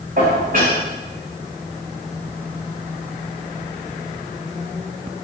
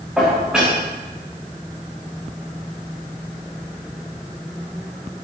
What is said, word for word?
(no speech)